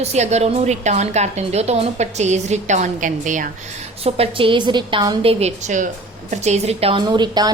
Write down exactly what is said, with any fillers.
ਤੁਸੀਂ ਅਗਰ ਉਹਨੂੰ ਰਿਟਰਨ ਕਰ ਦਿੰਦੇ ਹੋ ਤਾਂ ਉਹਨੂੰ ਪਰਚੇਜ਼ ਰਿਟਰਨ ਕਹਿੰਦੇ ਆ। ਸੋ ਪਰਚੇਜ਼ ਰਿਟਰਨ ਦੇ ਵਿੱਚ ਪਰਚੇਜ਼ ਰਿਟਰਨ ਨੂੰ ਰਿਟਰਨ